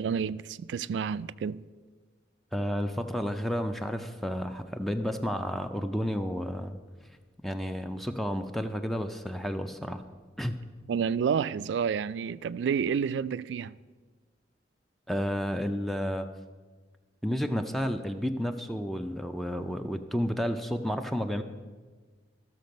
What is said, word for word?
أغاني تسمعها أنت كده؟ آه، الفترة الأخيرة مش عارف، آه، بقيت بسمع أردني و يعني موسيقى مختلفة كده بس حلوة الصراحة. أنا ملاحظ أه يعني، طب ليه إيه اللي شدك فيها؟ آه، ال- الميوزك نفسها، البيت نفسه وال- و- و- والتون بتاع الصوت، معرفش هما بيعملوا